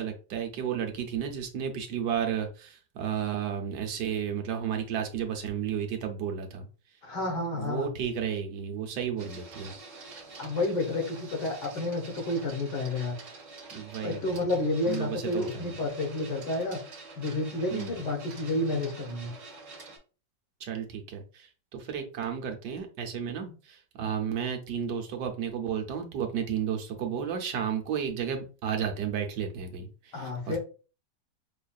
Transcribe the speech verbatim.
लगता है कि वो लड़की थी ना जिसने पिछली बार अ, ऐसे मतलब हमारी क्लास की जब असेंबली हुई थी तब बोला था। हाँ, हाँ, वो हाँ। ठीक रहेगी, वो सही बोल देती है। अब वही बेटर है क्योंकि पता है अपने में से तो कोई कर नहीं पाएगा यार। वही, एक तो वही। मतलब ये भी है हम लोगों सामने से से तो जो उतनी परफेक्टली कर पाएगा, दूसरी चीज़ है कि हुँ, फिर बाकी चीज़ें भी मैनेज करनी है। चल ठीक है। तो फिर एक काम करते हैं ऐसे में ना अ, मैं तीन दोस्तों को अपने को बोलता हूँ, तू अपने तीन दोस्तों को बोल और शाम को एक जगह आ जाते हैं, बैठ लेते हैं कहीं हाँ, और फिर